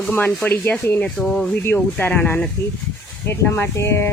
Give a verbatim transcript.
અગમાન પડી ગયા છે ને તો વિડીયો ઉતારવાના નથી એટલા માટે